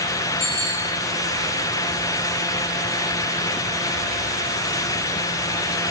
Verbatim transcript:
(no speech)